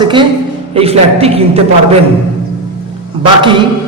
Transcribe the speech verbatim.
থেকে এই ফ্ল্যাটটি কিনতে পারবেন। বাকি